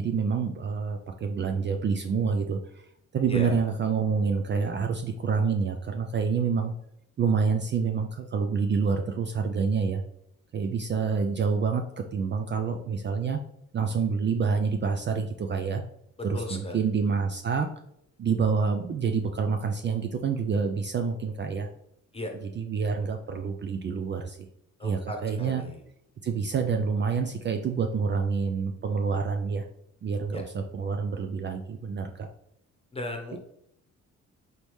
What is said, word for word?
Jadi memang, eee, pakai belanja beli semua gitu. Tapi benar yang Iya. Kakak ngomongin kayak harus dikurangin ya, karena kayaknya memang lumayan sih memang Kak kalau beli di luar terus harganya ya. Kayak bisa jauh banget ketimbang kalau misalnya langsung beli bahannya di pasar gitu Kak ya. Betul Terus mungkin sekali. dimasak, dibawa jadi bekal makan siang gitu kan juga bisa mungkin Kak ya. Iya. Jadi biar nggak perlu beli di luar sih. Iya Kak, Tepat kayaknya sekali. itu bisa dan lumayan sih Kak itu buat ngurangin pengeluaran ya, biar nggak Ya, usah pengeluaran berlebih lagi, benar Kak. dan